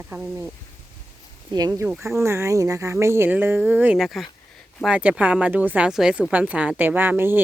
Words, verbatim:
นะคะแม่แม่เสียงอยู่ข้างในนะคะไม่เห็นเลยนะคะว่าจะพามาดูสาวสวยสุพรรณษาแต่ว่าไม่เห็น